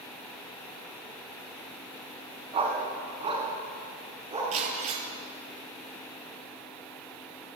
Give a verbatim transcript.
(no speech)